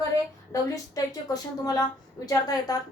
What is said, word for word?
W टाईपचे question तुम्हाला विचारता येतात.